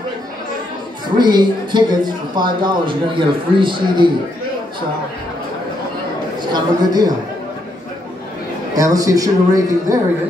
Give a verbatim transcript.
Three tickets for five dollars, you're going to get a free C D. So, it's kind of a good deal. And let's see if Sugar Ray can, there he is.